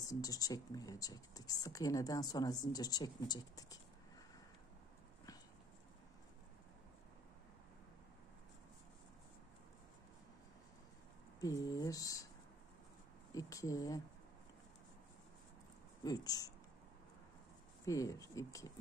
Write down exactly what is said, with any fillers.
Zincir çekmeyecektik. Sık iğneden sonra zincir çekmeyecektik. Bir, iki, üç. Bir, iki,